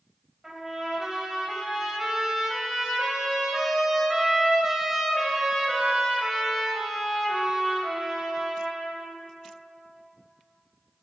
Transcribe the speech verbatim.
(no speech)